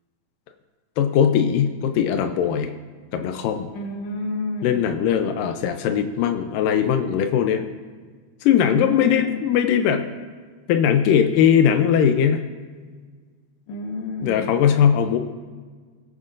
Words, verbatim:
ต้องโกติโกติอารัมบอยกับนครอืเล่นหนังมเรื่องเอ่อแสบสนิทมั่งอะไรมั่งอะไรพวกเนี้ยซึ่งหนังก็ไม่ได้ไม่ได้แบบเป็นหนังเกรดเอหนังอะไรอย่างเงี้ยนะอืมแต่เขาก็ชอบเอามุก